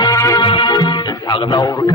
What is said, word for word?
haqdawrka